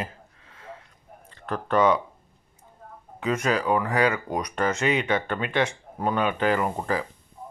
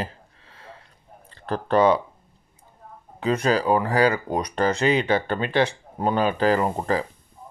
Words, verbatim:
Tota, kyse on herkuista ja siitä, että mitäs monella teillä on, kun te